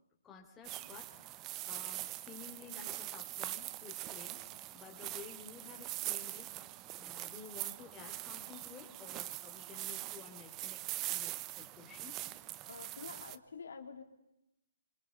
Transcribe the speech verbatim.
concept, but uh, seemingly that is a tough one to explain. But the way you have explained it, uh, do you want to add something to it, or uh, we can move to our next next next question? Uh, yeah, actually, I would